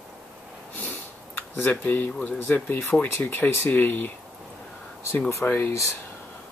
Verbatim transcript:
Z B, was it Z B forty-two K C E single phase